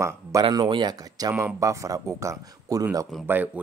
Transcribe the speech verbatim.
baara nɔgɔya ka caman ba fara o kan k'olu nakunba ye o